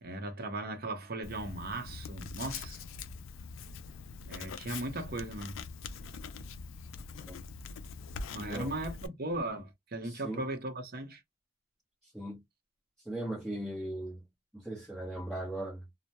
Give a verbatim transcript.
Era trabalho naquela folha de almaço. Nossa. É, tinha muita coisa, né? Mas era uma época boa, que a gente Sim. aproveitou bastante. Sim. Você lembra que... Não sei se você vai lembrar agora.